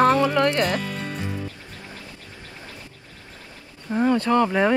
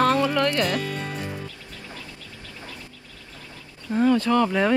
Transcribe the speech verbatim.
น้องเลยเหรออ้าวชอบแล้ว